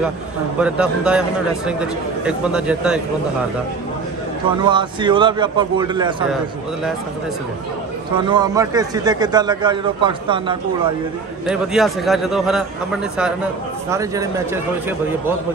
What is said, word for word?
पर इदा होंदा है ना रैसलिंग दे एक बंदा जितदा एक बंदा हारदा ਤੁਹਾਨੂੰ ਆਸ ਸੀ ਉਹਦਾ ਵੀ ਆਪਾਂ 골ਡ ਲੈ ਸਕਦੇ ਸੀ ਉਹ ਲੈ ਸਕਦੇ ਸੀ ਤੁਹਾਨੂੰ ਅਮਰ ਢੇਸੀ ਤੇ ਕਿੱਦਾਂ ਲੱਗਾ ਜਦੋਂ ਪਾਕਿਸਤਾਨ ਨਾਲ ਘੋਲ ਆਈ ਇਹਦੀ ਨਹੀਂ ਵਧੀਆ ਸੀਗਾ ਜਦੋਂ ਹਰ ਅਮਰ ਨੇ ਸਾਰੇ ਜਿਹੜੇ ਮੈਚਸ ਹੋਏ ਸੀ ਵਧੀਆ ਬਹੁਤ